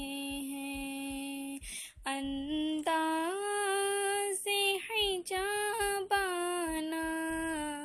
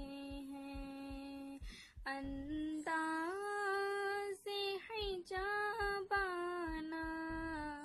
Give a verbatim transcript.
हैं। अंदाज़े हिजाबाना